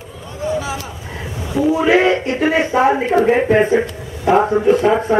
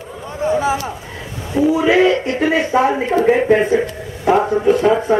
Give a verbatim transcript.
पूरे इतने साल निकल गए, पैंसठ, आप समझो साठ साल